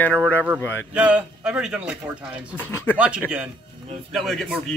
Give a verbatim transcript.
or whatever, but yeah, I've already done it like four times. Watch it again. That way I get more views.